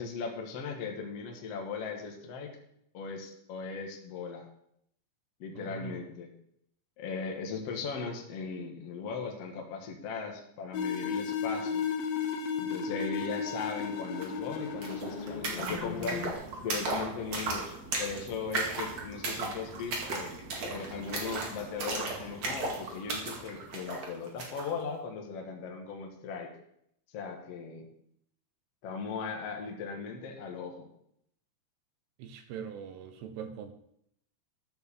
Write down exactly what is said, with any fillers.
Es la persona que determina si la bola es strike o es, o es bola, literalmente. Eh, esas personas en, en el juego están capacitadas para medir el espacio. Entonces ellos ya saben cuándo es bola y cuándo es strike. Se puede comprar directamente en el juego. Por eso es que no sé si tú has visto eh, algunos bateadores enojados porque ellos dicen que la pelota fue bola cuando se la cantaron como strike. O sea que estamos a, a, literalmente al ojo. Ish, pero súper com-